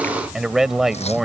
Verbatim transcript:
and a red light warning.